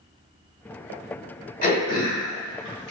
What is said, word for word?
(no speech)